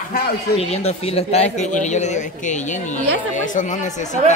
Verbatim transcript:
pidiendo filo, ¿sabes? Que, y yo le digo, es que Jenny, eso no necesita.